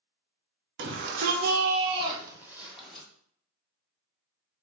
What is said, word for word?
Come on!